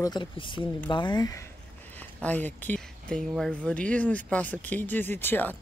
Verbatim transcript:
Outra piscina e bar. Aí aqui tem o arvorismo, espaço kids e teatro.